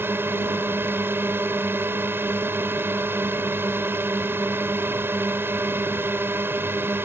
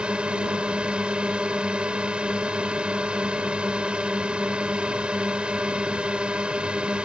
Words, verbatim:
(no speech)